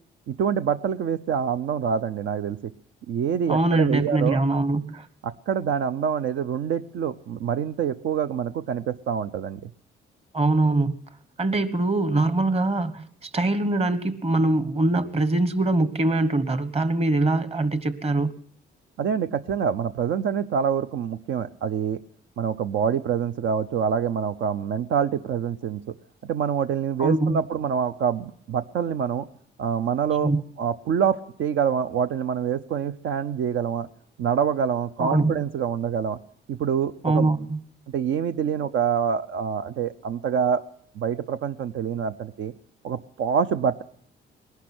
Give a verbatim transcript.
ఇటువంటి బట్టలకు వేస్తే ఆ అందం రాదండి నాకు తెలిసి. ఏది ఎక్కడ అవునండి. వెయ్యాలో డెఫినెట్‌లీ. ఆహ్, అవునవును. అక్కడ దాని అందం అనేది రెండిట్లు మరింత ఎక్కువగా మనకు కనిపిస్తా ఉంటదండి. అవునవును. అంటే ఇప్పుడు నార్మల్‌గా స్టైల్ ఉండడానికి మనం ఉన్న ప్రెజెన్స్ గూడా ముఖ్యమే అంటుంటారు. దాన్ని మీరెలా అంటే చెప్తారు? అదే అండి. ఖచ్చితంగా మన ప్రెజెన్స్ అనేది చాలా వరకు ముఖ్యమే. అది మన ఒక బాడీ ప్రెజెన్స్ గావచ్చు, అలాగే మన ఒక మెంటాలిటీ ప్రెజెన్సెన్స్ అంటే మనం వాటిల్ని అవును. వేసుకున్నప్పుడు మనం ఆ ఒక బట్టల్ని మనం ఆహ్, మనలో హ్మ్. ఆహ్, పుల్ ఆఫ్ చేయగలమా? వాటిల్ని మనం వేసుకొని స్టాండ్ జేయగలమా? నడవగలమా? అవును. కాన్ఫిడెన్స్‌గా ఉండగలమా? ఇప్పుడు ఒక అవును. అంటే ఏమీ తెలియని ఒక ఆహ్, అంటే అంతగా బయట ప్రపంచం తెలియని అతనికి ఒక పాష్ బట్ట